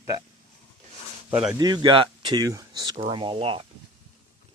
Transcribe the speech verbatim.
that. But I do got to squirrel them all off.